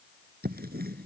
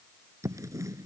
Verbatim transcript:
(no speech)